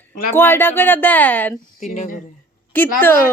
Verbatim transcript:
কয়টা করে দেন? তিনটা করে। কিন্তু